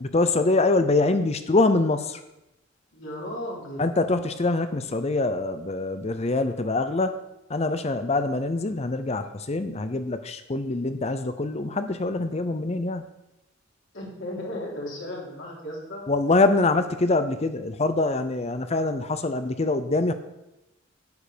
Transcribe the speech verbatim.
بتوع السعوديه، ايوه البياعين بيشتروها من مصر. يا راجل. انت هتروح تشتريها من هناك من السعوديه ب- بالريال وتبقى اغلى. انا يا باشا بعد ما ننزل هنرجع على الحسين هجيب لك ش- كل اللي انت عايزه ده كله، ومحدش هيقول لك انت جايبهم منين يعني. انت مش شاغل دماغك يا اسطى. والله يا ابني انا عملت كده قبل كده، الحوار ده يعني انا فعلا حصل قبل كده قدامي.